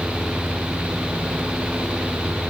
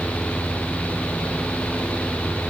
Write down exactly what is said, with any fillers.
(no speech)